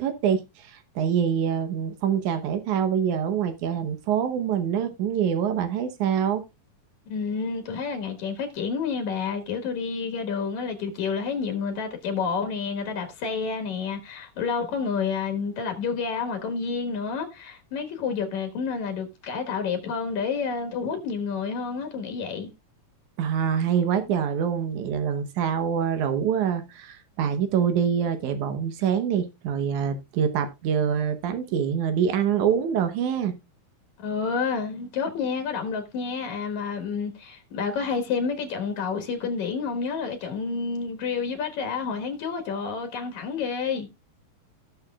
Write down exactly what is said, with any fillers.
ít đi. Tại vì ờ, phong trào thể thao bây giờ ở ngoài chợ thành phố của mình á cũng nhiều á, bà thấy sao? Ừm, tôi thấy là ngày càng phát triển quá nha bà, kiểu tôi đi ra đường á là chiều chiều là thấy nhiều người ta chạy bộ nè, người ta đạp xe nè, lâu lâu có người à, người ta tập yoga ở ngoài công viên nữa. Mấy cái khu vực này cũng nên là được cải tạo đẹp hơn để à, thu hút nhiều người hơn á, tôi nghĩ vậy. À, hay quá trời luôn. Vậy là lần sau ờ, rủ ờ, bà với tôi đi ờ, chạy bộ buổi sáng đi, rồi ờ, vừa tập vừa tám chuyện rồi đi ăn uống đồ ha. Ừ, chốt nha, có động lực nha. À mà ừm, bà có hay xem mấy cái trận cầu siêu kinh điển không? Nhớ là cái trận Real với Barca hồi tháng trước á, trời ơi căng thẳng ghê.